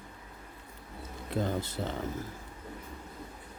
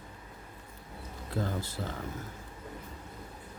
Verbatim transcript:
เก้าสาม